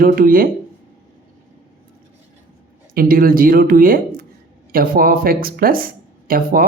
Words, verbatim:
zero to A integral zero to A F of X plus F of